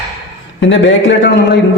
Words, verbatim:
ഇതിൻ്റെ ബാക്കിലായിട്ടാണ് നമ്മൾ